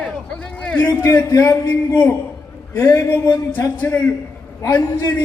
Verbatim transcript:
이렇게 대한민국 대법원 자체를 완전히